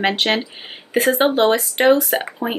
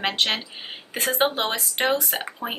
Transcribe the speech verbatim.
mentioned. This is the lowest dose at zero point